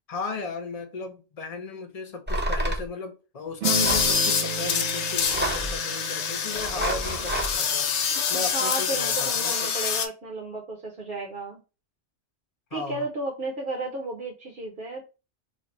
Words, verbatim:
हाँ यार, मतलब बहन ने मुझे सब कुछ पहले से मतलब उसने मुझे सब कुछ पता है जिससे कि कैसे कि मैं हायर नहीं कर सकता था। मैं अपने हाँ, से ही फिर वो करना तो चाहता था। समझाना पड़ेगा, इतना लंबा प्रोसेस हो जाएगा। ठीक है, हाँ। तो तू अपने से कर रहा है तो वो भी अच्छी चीज है।